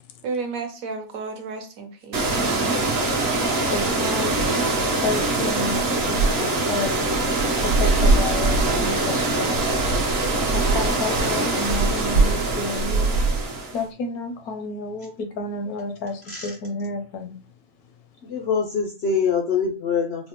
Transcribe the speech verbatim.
Through the mercy of God, rest in peace. Your kingdom come, your will be done on earth as it is in heaven. Give us this day our daily bread, and